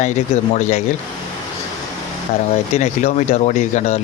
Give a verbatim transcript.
இருக்குது மூணு ஜாக்கில் பாருங்கள் எத்தனை கிலோமீட்டர் ஓடி இருக்கின்றது